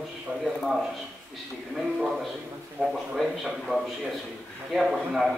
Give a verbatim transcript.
της ασφαλείας ναύσης. Η συγκεκριμένη πρόταση, όπως προέκυψε από την παρουσίαση και από την άλλη